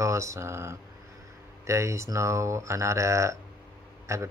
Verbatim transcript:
because uh, there is no another